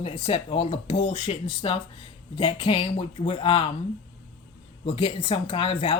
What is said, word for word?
Except all the bullshit and stuff that came with, with um, we're getting some kind of valid